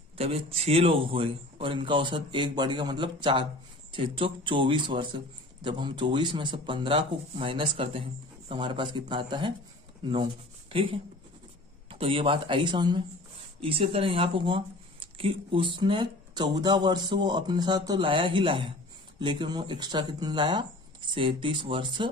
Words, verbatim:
जब ये छह लोग हुए और इनका औसत एक बढ़ गया, मतलब चार, छह चौक चौबीस वर्ष। जब हम चौबीस में से पंद्रह को माइनस करते हैं तो हमारे पास कितना आता है, नौ। ठीक है, तो ये बात आई समझ में। इसी तरह यहाँ पर हुआ कि उसने चौदह वर्ष वो अपने साथ तो लाया ही लाया, लेकिन वो एक्स्ट्रा कितना लाया, सैंतीस वर्ष